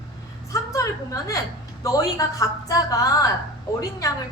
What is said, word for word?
삼 절에 보면은 너희가 각자가 어린 양을